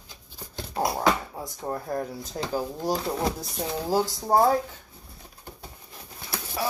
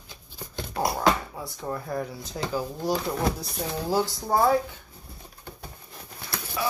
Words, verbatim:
All right, let's go ahead and take a look at what this thing looks like.